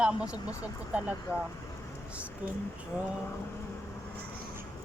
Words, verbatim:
Ang busog-busog ko talaga. Control.